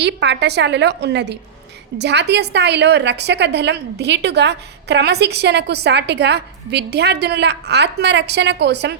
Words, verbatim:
ఈ పాఠశాలలో ఉన్నది. జాతీయ స్థాయిలో రక్షక దళం ధీటుగా క్రమశిక్షణకు సాటిగా విద్యార్థినుల ఆత్మరక్షణ కోసం